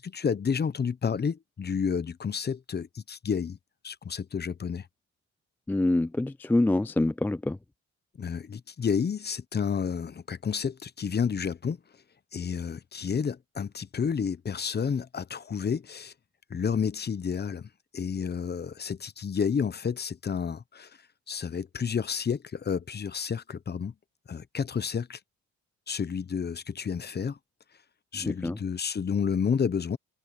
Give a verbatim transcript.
Est-ce que tu as déjà entendu parler du, heu, du concept, heu, ikigai, ce concept japonais? Mmh, pas du tout, non, ça me parle pas. Heu, l'ikigai, c'est un, heu, donc un concept qui vient du Japon et heu, qui aide un petit peu les personnes à trouver leur métier idéal et heu, cet ikigai, en fait, c'est un ça va être plusieurs siècles, heu, plusieurs cercles, pardon, heu, quatre cercles. Celui de ce que tu aimes faire, celui D'accord. de ce dont le monde a besoin